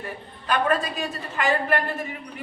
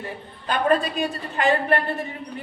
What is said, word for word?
তারপরে যে কি হচ্ছে যে থাইরয়েড গ্ল্যান্ডে